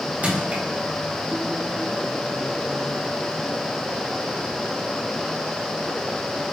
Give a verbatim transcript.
(no speech)